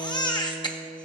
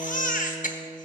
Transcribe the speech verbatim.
(no speech)